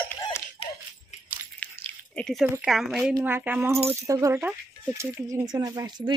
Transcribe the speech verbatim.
eighty सब काम ए नुआ काम हो तो घरटा से जिनस ना